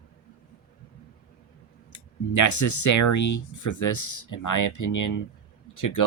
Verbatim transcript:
necessary for this, in my opinion, to go